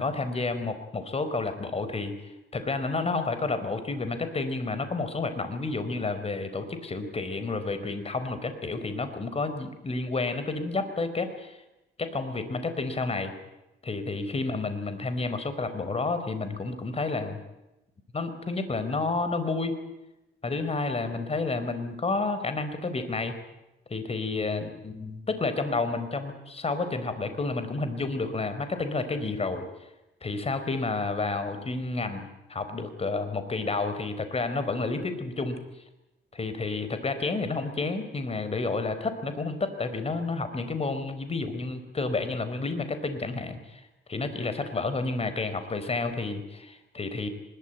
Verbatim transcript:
có tham gia một một số câu lạc bộ, thì thực ra là nó nó không phải câu lạc bộ chuyên về marketing, nhưng mà nó có một số hoạt động ví dụ như là về tổ chức sự kiện rồi về truyền thông rồi các kiểu, thì nó cũng có liên quan, nó có dính dấp tới các các công việc marketing sau này. Thì thì khi mà mình mình tham gia một số câu lạc bộ đó thì mình cũng cũng thấy là nó, thứ nhất là nó nó vui, và thứ hai là mình thấy là mình có khả năng trong cái việc này. Thì thì tức là trong đầu mình, trong sau quá trình học đại cương là mình cũng hình dung được là marketing là cái gì rồi. Thì sau khi mà vào chuyên ngành học được một kỳ đầu thì thật ra nó vẫn là lý thuyết chung chung. Thì thì thật ra chán thì nó không chán, nhưng mà để gọi là thích nó cũng không thích, tại vì nó nó học những cái môn ví dụ như cơ bản như là nguyên lý marketing chẳng hạn, thì nó chỉ là sách vở thôi. Nhưng mà càng học về sau thì thì thì